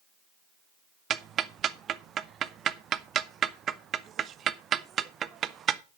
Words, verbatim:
(no speech)